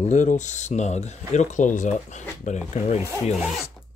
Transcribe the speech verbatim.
A little snug. It'll close up, but I can already feel it's